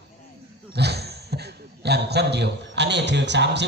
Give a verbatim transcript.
อย่างคนเดียวอันนี้ถือสามสิบ